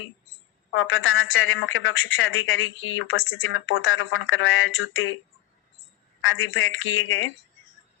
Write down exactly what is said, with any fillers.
और प्रधानाचार्य मुख्य ब्लॉक शिक्षा अधिकारी की उपस्थिति में पौधारोपण करवाया, जूते आदि भेंट किए गए।